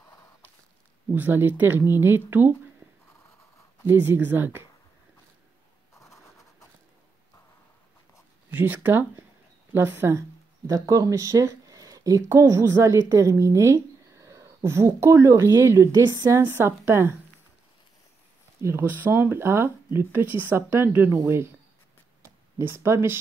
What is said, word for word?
Vous allez terminer tous les zigzags jusqu'à la fin. D'accord mes chers? Et quand vous allez terminer, vous coloriez le dessin sapin. Il ressemble à le petit sapin de Noël. N'est-ce pas mes chers?